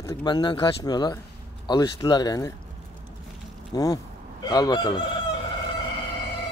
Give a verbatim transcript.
Artık benden kaçmıyorlar. Alıştılar yani. Hı? Al bakalım.